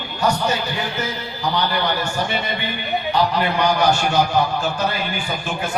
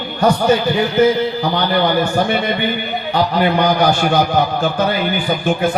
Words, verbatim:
हंसते खेलते हम आने वाले समय में भी अपने माँ का आशीर्वाद प्राप्त करते रहे। इन्हीं शब्दों के साथ